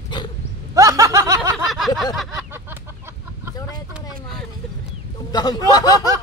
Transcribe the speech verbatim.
Sore-sore mari.